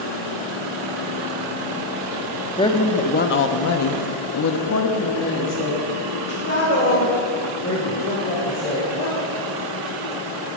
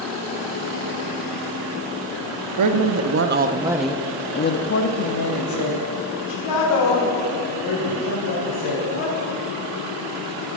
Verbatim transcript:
Everyone had won all the money, and when the porter came in and said, "Chicago," Herbie jumped up and said, "What?"